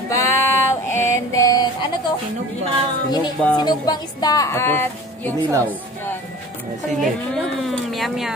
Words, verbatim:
Baw, and then, ano to? Sinugbang. Sinugbang isda at yung sauce. Yan. Mm, yum, yum.